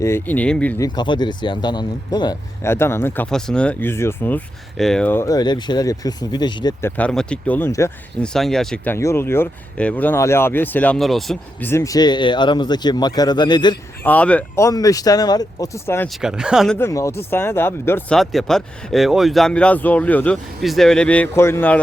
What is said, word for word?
e, ineğin bildiğin kafa derisi yani dananın, değil mi? Yani dananın kafasını yüzüyorsunuz. E, öyle bir şeyler yapıyorsunuz. Bir de jiletle, permatikle olunca insan gerçekten yoruluyor. E, buradan Ali abiye selamlar olsun. Bizim şey e, aramızdaki makarada nedir? Abi on beş tane var, otuz tane çıkar. Anladın mı? otuz tane de abi dört saat yapar. E, o yüzden biraz zorluyordu. Biz de öyle bir koyunlarla